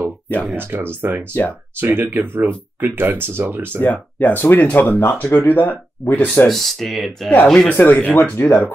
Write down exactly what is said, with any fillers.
yeah, these kinds of things. Yeah. So yeah. you did give real good guidance as elders then. Yeah. Yeah. So we didn't tell them not to go do that. We just said, steered that yeah, we just said, like, if yeah. you want to do that, of